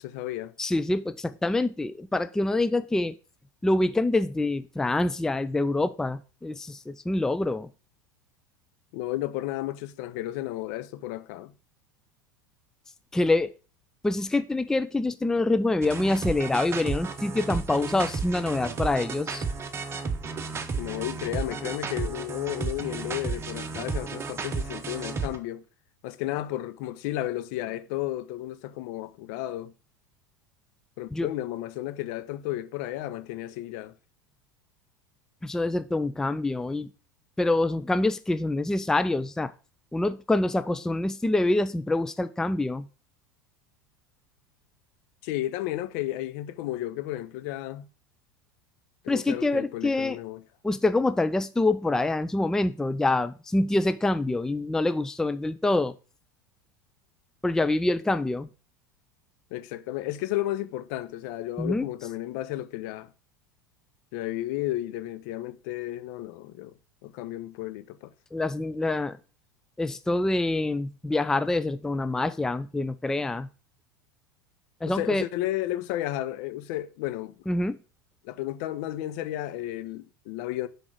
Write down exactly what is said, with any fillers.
se sabía. Sí, sí, pues, exactamente. Para que uno diga que lo ubican desde Francia, desde Europa, es, es un logro. No, y no por nada muchos extranjeros se enamoran de esto por acá. Que le, pues es que tiene que ver que ellos tienen un ritmo de vida muy acelerado y venir a un sitio tan pausado es una novedad para ellos. No, y créame, créame que uno, uno viniendo de por acá, de esa parte se siente un cambio. Más que nada por, como sí, la velocidad de todo, todo el mundo está como apurado. Por ejemplo, Yo, mi mamá es una que ya de tanto vivir por allá, mantiene así ya. Eso debe ser todo un cambio, y, pero son cambios que son necesarios. O sea, uno cuando se acostumbra a un estilo de vida siempre busca el cambio. Sí, también, aunque hay, hay gente como yo que, por ejemplo, ya Pero tengo es que hay claro que que el ver pueblito no me que voy. usted como tal ya estuvo por allá en su momento, ya sintió ese cambio y no le gustó del todo, pero ya vivió el cambio. Exactamente, es que eso es lo más importante, o sea, yo hablo Ujú. como también en base a lo que ya, ya he vivido y definitivamente, no, no, yo no cambio mi pueblito, parce. Las- la- Esto de viajar debe ser toda una magia, aunque no crea. Es ¿Usted, usted aunque... le, le gusta viajar? Eh, usted, bueno, ujú. la pregunta más bien sería el, el avión.